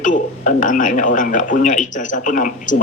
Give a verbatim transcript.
itu anaknya orang nggak punya ijazah pun cuma